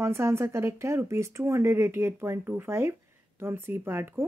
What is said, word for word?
कौन सा answer correct है? Rupees two hundred eighty eight point two five. तो हम सी पार्ट को